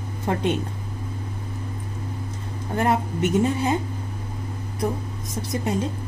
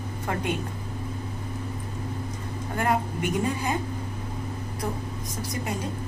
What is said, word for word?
Fatigue. अगर आप beginner हैं तो सबसे पहले